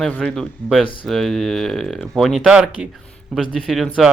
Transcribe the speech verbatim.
Вони вже йдуть без планетарки, без диференціації.